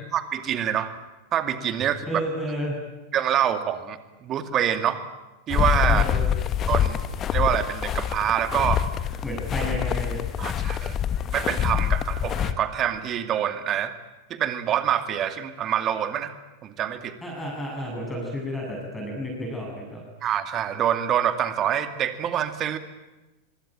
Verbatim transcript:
ภาคบิกินเลยเนาะภาคบิกินเนี่ยก็คือเอแบบอเออเรื่องเล่าของบรูซเวย์นเนาะที่ว่าเออตนเรียกว่าอะไรเป็นเด็กกำพร้าแล้วก็เหมือนไปยังไงไม่เป็นธรรมกับสังคมกอตแทมที่โดนอะไรนะที่เป็นบอสมาเฟียชื่อมาโลนมั้ยนะผมจำไม่ผิด อ่าอ่าอ่าอ่าผมจำชื่อไม่ได้แต่แต่นึกนึกนึกออกนึกออกอ่าใช่โดนโดนแบบสั่งสอนให้เด็กเมื่อวานซื้อ